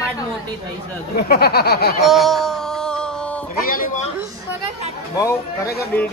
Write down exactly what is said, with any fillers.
મોટી થઈ શકે. ઓ બહુ ખરેખર